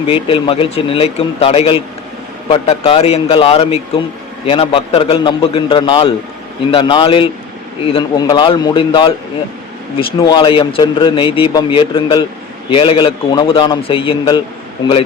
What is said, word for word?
வீட்டில் மகிழ்ச்சி நிலைக்கும், தடைகள் பட்ட காரியங்கள் ஆரம்பிக்கும் என பக்தர்கள் நம்புகின்ற நாள். இந்த நாளில் இதன் உங்களால் முடிந்தால் விஷ்ணு ஆலயம் சென்று நெய் தீபம் ஏற்றுங்கள், ஏழைகளுக்கு உணவு தானம் செய்யுங்கள். உங்களை